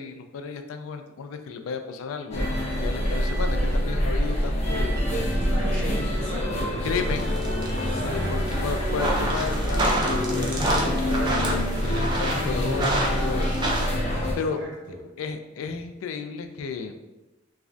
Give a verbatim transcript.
y los padres ya están con el temor de que les vaya a pasar algo. Y ahora que se cuenta que también ha habido tanto crimen. Pero es, es increíble que